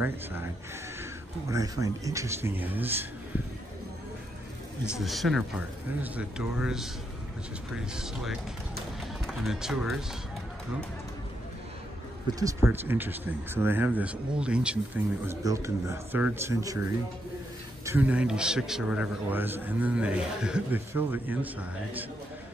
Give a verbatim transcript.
right side. But what I find interesting is is the center part. There's the doors, which is pretty slick, and the tours. Oh. But this part's interesting. So they have this old ancient thing that was built in the third century, two ninety-six or whatever it was, and then they they fill the insides